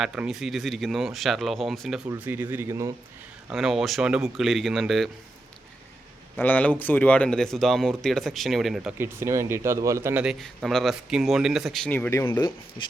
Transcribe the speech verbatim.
ആട്രമി series ഇരിക്കുന്നു, ഷെർലോ ഹോംസിൻ്റെ full series ഇരിക്കുന്നു, അങ്ങനെ ഓഷോൻ്റെ ബുക്കുകൾ ഇരിക്കുന്നുണ്ട്. നല്ല നല്ല ബുക്ക്സ് ഒരുപാടുണ്ട്. അതെ, സുധാമൂർത്തിയുടെ സെക്ഷൻ ഇവിടെ ഉണ്ട് കേട്ടോ, കിഡ്സിന് വേണ്ടിയിട്ട്. അതുപോലെ തന്നെ അതെ നമ്മുടെ റസ്കിൻ ബോണ്ടിൻ്റെ സെക്ഷൻ ഇവിടെയുണ്ട്.